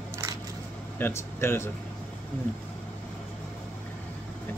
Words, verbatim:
That's that is a. Mm.